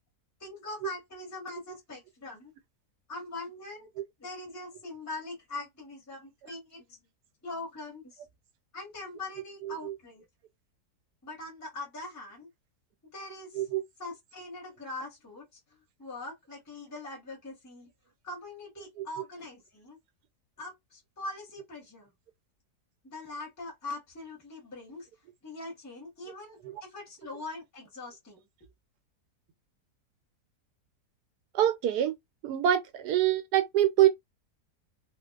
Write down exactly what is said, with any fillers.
Think of activism as a spectrum. On one hand, there is a symbolic activism, tweets, slogans, and temporary outrage. But on the other hand, there is sustained grassroots work like legal advocacy, community organizing, up policy pressure. The latter absolutely brings real change, even if it's slow and exhausting. Okay, but let me put